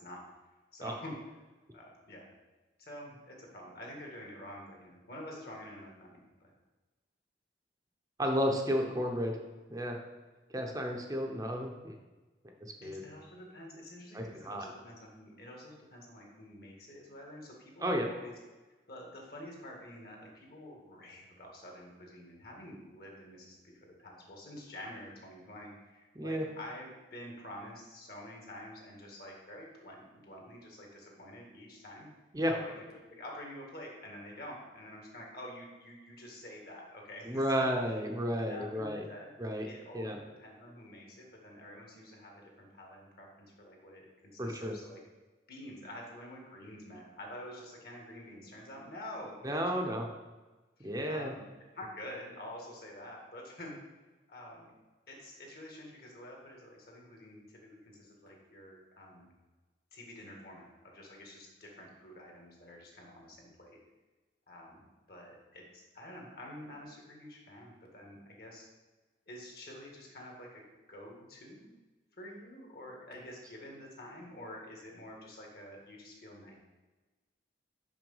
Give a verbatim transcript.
not. So, uh, yeah. So, it's a problem. I think they're doing it wrong, but, you know, one of us throwing him enough money, but I love skillet cornbread. Yeah. Cast iron skillet in the oven. Mm, man, it's It's good. it also depends it's interesting Nice because and it hot. also depends on who it also depends on, like, who makes it is what I learned. So people Oh, will yeah. always the the funniest part being that, like, people will rave about Southern cuisine, and having lived in Mississippi for the past well, since January twenty twenty, like, Yeah. I've been promised so many times and just, like, very blunt bluntly just, like, disappointed each time. Yeah. "Oh, like like, I'll bring you a plate," and then they don't, and then I'm just kinda like, "Oh, you you you just say that, okay?" So, Right, right, that being right, said, right, it yeah. always depends on who makes it, but then everyone seems to have a different palate and preference for, like, what it For consists of. sure. So, like, beans, I had to learn what greens meant. I thought it was just a can of green beans. Turns out, no, you No, actually no. Yeah. um, it's not good, I'll also say that, but then, um, it's it's really strange because the way I'll put it is that, like, Southern cuisine typically consists of, like, your, um, T V dinner format of just, like it's just different food items that are just kinda on the same plate. Um, but it's I don't know, I'm not a super huge fan, but then I guess is chili just kind of like a go-to for you? Or I guess given the time, or is it more of just like a you just feel meh?